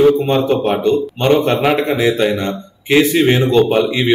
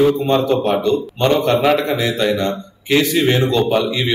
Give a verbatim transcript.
శివకుమార్ తో పాటు మరో కర్ణాటక నేత అయిన కేసీ వేణుగోపాల్ ఈ